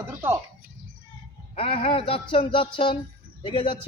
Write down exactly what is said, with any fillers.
দ্রুত। হ্যাঁ হ্যাঁ যাচ্ছেন যাচ্ছেন এগিয়ে যাচ্ছেন।